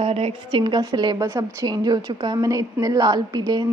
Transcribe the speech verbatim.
X जिनका syllabus अब change हो चुका है। मैंने इतने लाल पीले